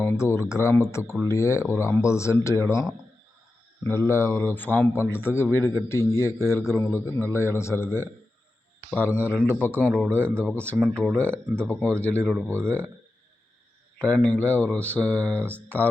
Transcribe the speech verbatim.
வந்து ஒரு கிராமத்துக்குள்ளேயே ஒரு ஐம்பது சென்ட் இடம், நல்ல ஒரு ஃபார்ம் பண்ணுறதுக்கு வீடு கட்டி இங்கேயே இருக்கிறவங்களுக்கு நல்ல இடம் சார் இது. பாருங்கள், ரெண்டு பக்கம் ரோடு, இந்த பக்கம் சிமெண்ட் ரோடு, இந்த பக்கம் ஒரு ஜல்லி ரோடு போகுது. டேர்னிங்கில் ஒரு தார்